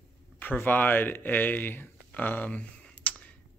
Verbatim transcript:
provide a um,